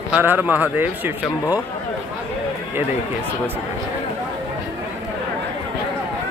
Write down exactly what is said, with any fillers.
हर हर महादेव, शिव शंभो। ये देखिए सुबह सुबह